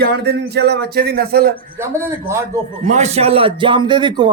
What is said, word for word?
ਜਾਣਦੇ ਨੇ ਇਨਸ਼ਾਅੱਲਾ ਬੱਚੇ ਦੀ ਨਸਲ ਮਾਸ਼ਾਅੱਲਾ ਜਾਮਦੇ ਦੀ